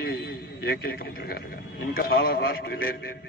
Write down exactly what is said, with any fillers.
ఏకైకం గారు ఇంకా చాలా రాష్ట్రాలు